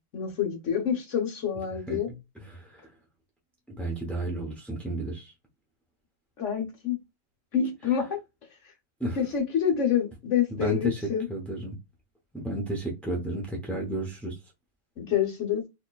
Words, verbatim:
Nasıl gidiyormuş çalışmalar diye. Belki dahil olursun, kim bilir. Belki. Bir ihtimal. Teşekkür ederim desteğin Ben için. teşekkür ederim. Ben teşekkür ederim. Tekrar görüşürüz. Görüşürüz.